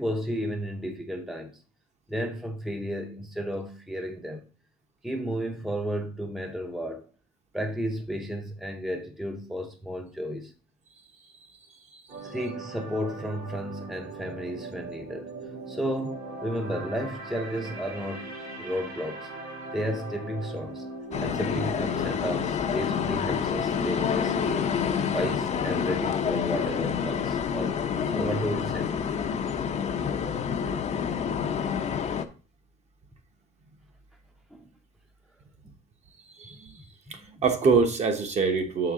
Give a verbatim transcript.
positive even in difficult times. Learn from failure instead of fearing them. Keep moving forward no matter what. Practice patience and gratitude for small joys. Seek support from friends and families when needed. So, remember, life challenges are not roadblocks, they are stepping stones. Accepting ups and downs gracefully helps us stay resilient, wise, and ready for whatever comes our way. So, what do you say more? Of course, as you said, it was.